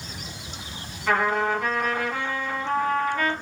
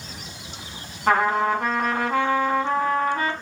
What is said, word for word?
(no speech)